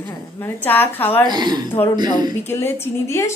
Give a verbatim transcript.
হ্যাঁ মানে চা খাওয়ার ধরনটাও বিকেলে চিনি দিয়ে